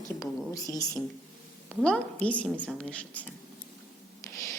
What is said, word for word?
і було. Ось вісім була, вісім і залишиться.